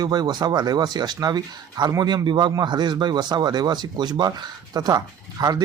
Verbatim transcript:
ભાઈ વસાવા રહેવાસી અસનાવી, હાર્મોનિયમ વિભાગમાં હરેશભાઈ વસાવા રહેવાસી કોચબાર તથા હાર્દિક